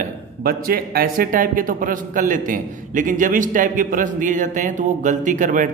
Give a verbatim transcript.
बच्चे ऐसे टाइप के तो प्रश्न कर लेते हैं, लेकिन जब इस टाइप के प्रश्न दिए जाते हैं तो वो गलती कर बैठते